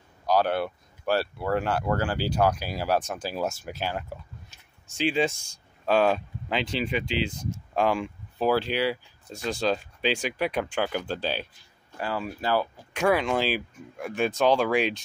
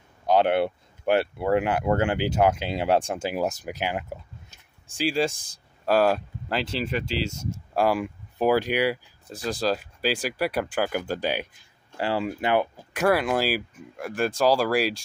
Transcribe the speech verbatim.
auto, but we're not, we're going to be talking about something less mechanical. See this uh, nineteen fifties um, Ford here? It's just a basic pickup truck of the day. Um, now, currently, that's all the rage